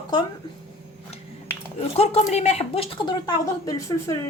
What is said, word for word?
كم الكركم اللي ما يحبوش تقدروا تعوضوه بالفلفل